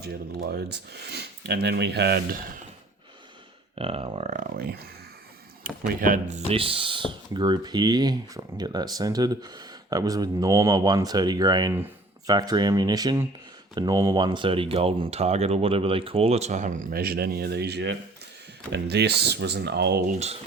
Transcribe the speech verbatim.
of the loads. And then we had, uh, where are we? We had this group here, if I can get that centered. That was with Norma one thirty grain factory ammunition, the Norma one thirty Golden Target or whatever they call it. So I haven't measured any of these yet. And this was an old